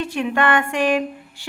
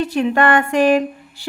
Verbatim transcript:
चिंता असेल,